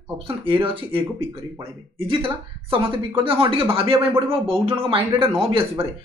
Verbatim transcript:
option A रे अच्छी ए को पिक करके पढ़ेबे इजी था समस्त पिक कर हाँ टे भाविया पड़ो बहुत जन माइंड एटा न भी आसपे